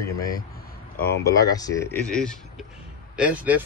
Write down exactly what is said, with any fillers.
man. Um, but like I said, it's, it's that's that